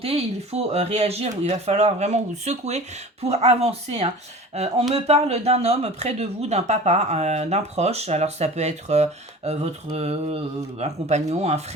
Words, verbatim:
il faut euh, réagir, il va falloir vraiment vous secouer pour avancer. Hein. Euh, on me parle d'un homme près de vous, d'un papa, euh, d'un proche. Alors ça peut être euh, votre euh, un compagnon, un frère.